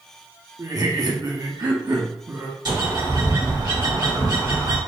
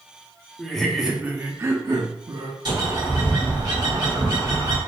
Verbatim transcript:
(no speech)